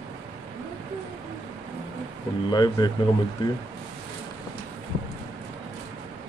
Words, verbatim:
Live देखने को मिलती है।